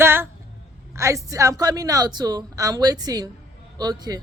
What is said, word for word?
I I'm coming out, so I'm waiting. Okay.